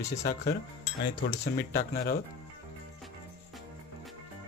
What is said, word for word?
थोडीशी साखर आणि थोडंसं मीठ टाकणार आहोत.